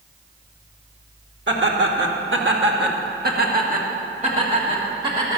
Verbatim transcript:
(no speech)